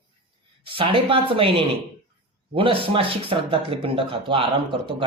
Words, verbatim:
साडेपाच महिन्याने वनस्मासिक श्राद्धातले पिंड खातो, आराम करतो.